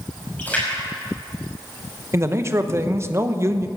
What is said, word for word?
In the nature of things, no union